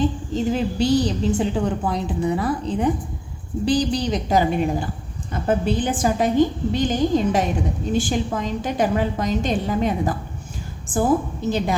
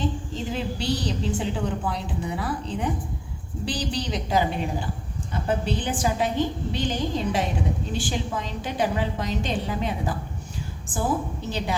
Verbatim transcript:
இதுவே பி அப்படின்னு சொல்லிட்டு ஒரு பாயிண்ட் இருந்ததுன்னா இதை பிபி வெக்டார் அப்படின்னு எழுதலாம். அப்போ பியில் ஸ்டார்ட் ஆகி பிலேயே எண்ட் ஆயிடுது. இனிஷியல் பாயிண்ட்டு, டெர்மினல் பாயிண்ட்டு எல்லாமே அதுதான். ஸோ இங்கே